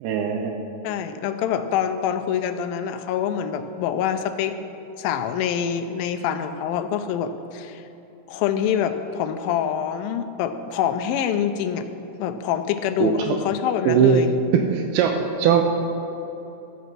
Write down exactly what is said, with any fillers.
อืม ใช่ แล้วก็แบบตอน ตอนคุยกันตอนนั้นน่ะ เขาก็เหมือนแบบบอกว่า สเปกสาวใน ในฝันของเขาอะ ก็คือแบบคนที่แบบผอม ๆ แบบผอมแห้งจริง ๆ อะ แบบผอมติดกระโดอู้ กอะ เขา คือเขาชอบแบโบอ้นั้นโฮ เลย ชอบ ชอบ